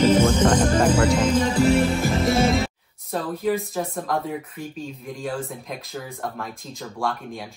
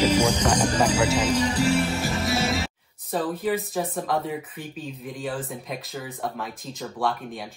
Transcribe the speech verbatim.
fourth at the back of our tent. So here's just some other creepy videos and pictures of my teacher blocking the entrance.